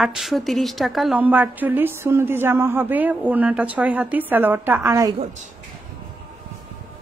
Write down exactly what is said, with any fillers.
আটশো তিরিশ টাকা, লম্বা আটচল্লিশ, সুন্নতি জামা হবে, ওড়নাটা ছয় হাতি, সালোয়ারটা আড়াই গজ।